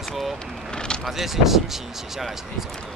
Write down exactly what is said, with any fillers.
说，嗯，把这些心情写下来，写成一首歌。